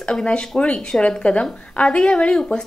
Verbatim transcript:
अविनाश कोळी, शरद कदम आदी यावेळी उपस्थित